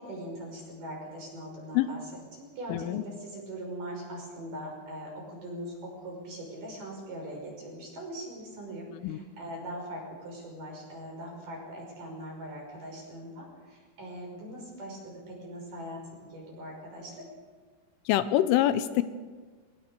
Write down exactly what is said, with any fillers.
Yeni tanıştığı bir arkadaşın Hıh. olduğundan bahsettin. Bir Evet. öncelikle sizi durumlar aslında, eee, okuduğunuz okul bir şekilde şans bir araya getirmişti ama şimdi sanırım, Hı hı. eee, daha farklı koşullar, eee, daha farklı etkenler var arkadaşlığında. Eee, bu nasıl başladı peki? Nasıl hayatına girdi bu arkadaşlık? Ya, o da, işte